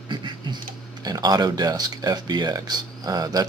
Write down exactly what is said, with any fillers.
an Autodesk F B X. Uh, that's